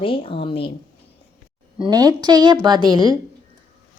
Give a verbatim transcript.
ஆமேன். நேற்றைய பதில்